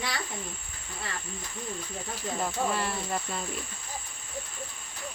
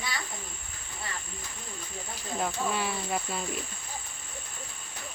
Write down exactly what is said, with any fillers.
ดอกมารับน้องดี